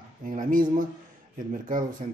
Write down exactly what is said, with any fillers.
en la misma, el mercado central